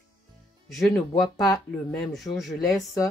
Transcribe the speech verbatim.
Je ne bois pas le même jour, je laisse